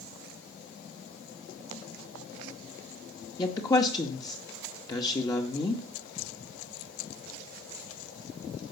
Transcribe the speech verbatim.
Yet the questions, does she love me?